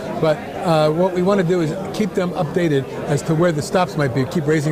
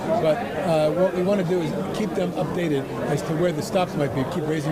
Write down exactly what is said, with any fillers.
But uh, what we want to do is keep them updated as to where the stops might be, keep raising